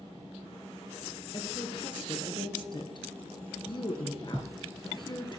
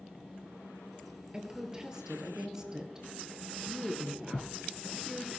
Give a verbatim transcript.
As protected against it, you in fact appear